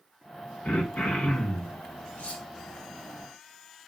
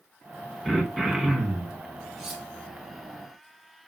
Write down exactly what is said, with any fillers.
(no speech)